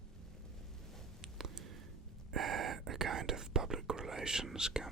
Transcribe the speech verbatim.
a kind of public relations campaign.